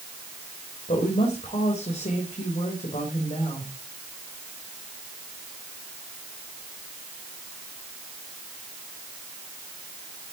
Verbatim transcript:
But we must pause to say a few words about him now.